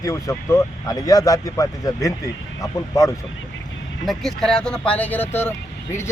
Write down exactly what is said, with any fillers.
व्यक्ती येऊ शकतो आणि या जातीपातीच्या भिंती आपण पाडू शकतो. नक्कीच खऱ्या अर्थानं पाहायला गेलं तर बीड